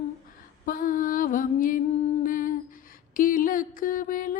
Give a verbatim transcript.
பாவம் என்ன கிழக்கு விள